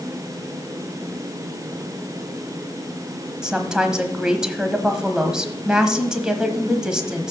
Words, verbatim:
Sometimes a great herd of buffaloes, massing together in the distance,